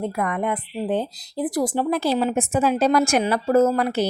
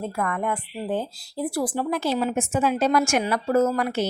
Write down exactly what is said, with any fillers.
ఇది గాలి వేస్తుంది ఇది చూసినప్పుడు నాకు ఏమనిపిస్తుంది అంటే మన చిన్నప్పుడు మనకి